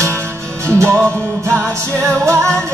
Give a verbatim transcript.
我不怕千万人